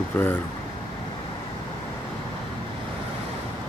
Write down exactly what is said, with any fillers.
Super.